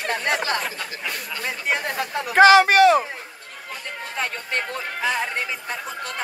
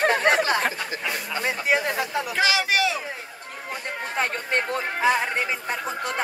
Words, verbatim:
La neta, ¿me entiendes? Hasta los... ¡Cambio! Hijo de puta, yo te voy a reventar con toda...